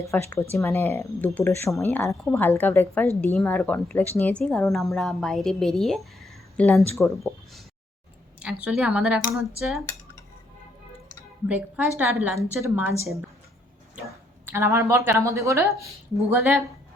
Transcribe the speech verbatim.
Breakfast করছি, মানে দুপুরের সময়। আর খুব হালকা ব্রেকফাস্ট, ডিম আর কর্নফ্লেক্স নিয়েছি, কারণ আমরা বাইরে বেরিয়ে লাঞ্চ করব। অ্যাকচুয়ালি আমাদের এখন হচ্ছে ব্রেকফাস্ট আর লাঞ্চের মাঝে। আর আমার বর কেরামতি করে গুগলে